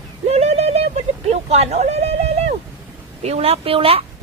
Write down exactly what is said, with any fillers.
เร็วเร็วเร็วเร็วมันจะปิวก่อนโอ้เร็วเร็วเร็วเร็วปิวแล้วปิวแล้ว